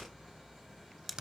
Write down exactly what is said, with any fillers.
(no speech)